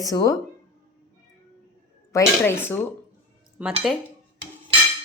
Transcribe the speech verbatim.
rice white rice ಮತ್ತು